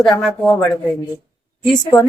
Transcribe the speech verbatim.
రమ కోబడిపోయింది తీసుకొని